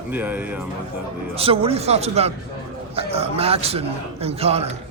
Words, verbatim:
Yeah, yeah, most definitely. Yeah. So what are your thoughts about uh, Max and, and Connor?